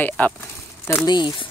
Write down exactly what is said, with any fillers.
up the leaf.